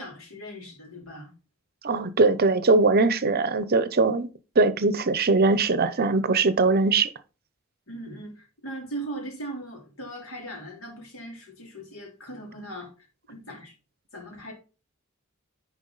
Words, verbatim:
长是认识的，对吧？哦，对对，就我认识，就就对彼此是认识的，虽然不是都认识。嗯嗯，那最后这项目都要开展了，那不先熟悉熟悉，磕头磕头，咋怎么开？